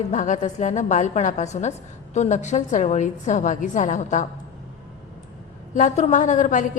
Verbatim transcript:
भागात असल्यानं बालपणापासूनच तो नक्षल चळवळीत सहभागी झाला होता. लातूर महानगरपालिके